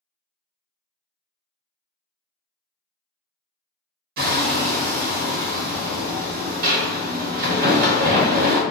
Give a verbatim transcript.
(no speech)